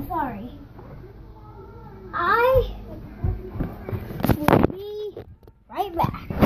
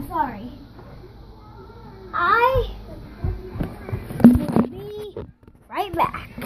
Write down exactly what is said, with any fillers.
Sorry. I will be right back.